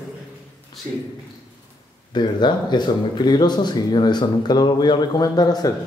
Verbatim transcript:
Sí. ¿De verdad? Eso es muy peligroso, sí, yo eso nunca lo voy a recomendar hacer.